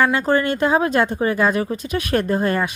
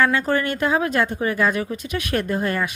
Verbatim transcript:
রান্না করে নিতে হবে যাতে করে গাজর কুচিটা সেদ্ধ হয়ে আসে।